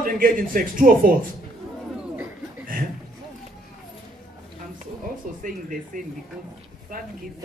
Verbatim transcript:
engage in sex, true or false? I'm so also saying the same because some kids